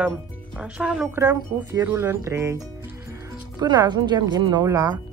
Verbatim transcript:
Așa lucrăm cu firul în trei până ajungem din nou la